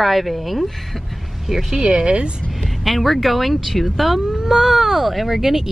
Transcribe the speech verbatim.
driving. Here she is. And we're going to the mall and we're gonna eat